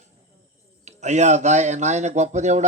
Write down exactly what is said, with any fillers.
అయ్యా ఆయన గొప్ప దేవుడు.